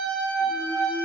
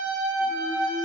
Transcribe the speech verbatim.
(no speech)